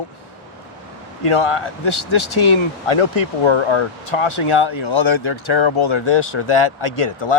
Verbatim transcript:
You know, I, this this team, I know people are, are tossing out, you know, oh, they're, they're terrible, they're this or that. I get it. The last